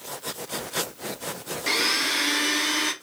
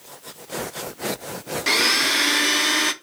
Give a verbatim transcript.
(no speech)